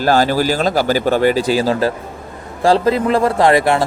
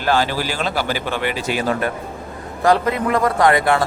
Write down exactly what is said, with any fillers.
എല്ലാ ആനുകൂല്യങ്ങളും company provide ചെയ്യുന്നുണ്ട്. താല്പര്യമുള്ളവർ താഴെ കാണുന്ന